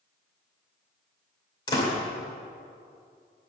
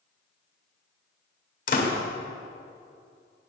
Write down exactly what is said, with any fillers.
(no speech)